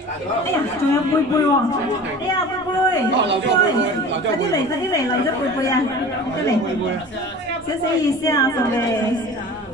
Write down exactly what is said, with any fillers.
哎呀，仲有貝貝喎！哎呀，貝貝，貝，快啲嚟，快啲嚟，漏咗貝貝啊！快啲嚟，小小意思啊，送你。